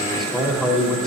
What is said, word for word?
Inspire Hollywood.